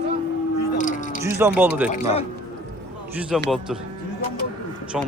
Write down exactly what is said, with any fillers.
Cüzdan bolu deydi. Cüzdan boludur. Cüzdan boludur. Çok